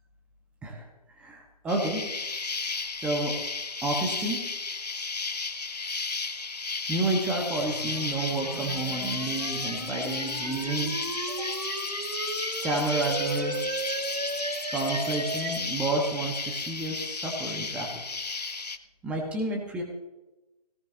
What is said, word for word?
Okay, so office tea, new H R policy, no work from home on Mondays and Fridays. Reason camaraderie. Translation: boss wants to see us suffer in traffic. My teammate